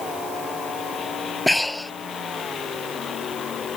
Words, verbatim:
(no speech)